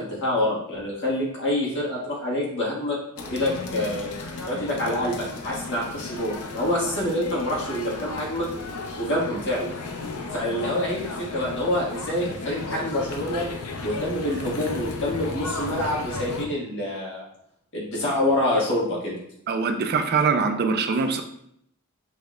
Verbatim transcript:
الدفاع ورا، يعني يخليك اي فرقه تروح عليك بهمك ايدك ايدك على قلبك، حاسس انك هتخش جول. هو اساسا الانتر ما راحش الا كام هجمه وجابهم فعلا. فاللي هو هي الفكره بقى ان هو ازاي فريق حجم برشلونه مهتم بالهجوم ومهتم بنص الملعب وسايبين الدفاع ورا شوربه كده. هو الدفاع فعلا عند برشلونه